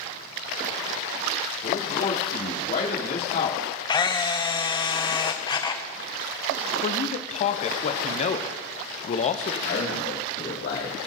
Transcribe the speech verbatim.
Those doors to you right in this house. For you that talketh what to know it will also turn to it.